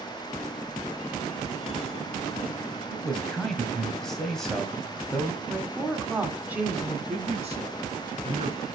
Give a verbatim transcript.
It was kind of him to say so, though by four o'clock Jane had figured so.